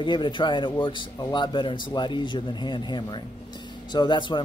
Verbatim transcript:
I gave it a try and it works a lot better and it's a lot easier than hand hammering. So that's what I'm